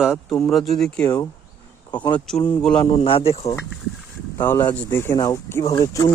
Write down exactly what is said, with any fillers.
তোমরা যদি কেউ কখনো চুন গোলানো না দেখো তাহলে আজ দেখে নাও কিভাবে চুন